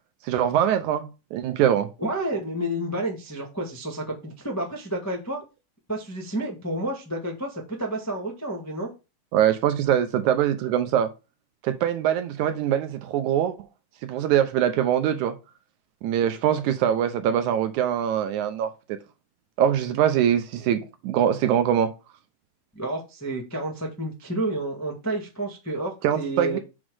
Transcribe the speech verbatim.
C'est genre vingt mètres, hein, une pieuvre, hein. Ouais, mais, mais une baleine, c'est genre quoi? C'est cent cinquante mille kilos. Bah après, je suis d'accord avec toi. Pas sous-estimé. Pour moi, je suis d'accord avec toi. Ça peut tabasser un requin en vrai, non? Ouais, je pense que ça, ça tabasse des trucs comme ça. Peut-être pas une baleine, parce qu'en fait, une baleine, c'est trop gros. C'est pour ça, d'ailleurs, je fais la pieuvre en deux, tu vois. Mais je pense que ça, ouais, ça tabasse un requin et un orque, peut-être. Alors que je sais pas c'est- si c'est grand, c'est grand comment. Orc, c'est quarante-cinq mille kilos. Et en, en taille, je pense que Orc, quarante-cinq mille. t'es.